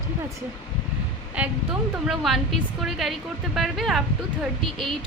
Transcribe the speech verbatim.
ঠিক আছে, একদম তোমরা ওয়ান পিস করে ক্যারি করতে পারবে আপ টু থার্টি এইট